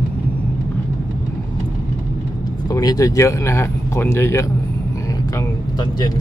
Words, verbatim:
ตรงนี้จะเยอะนะฮะคนจะเยอะกลางตอนเย็น